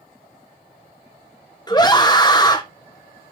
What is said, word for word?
(no speech)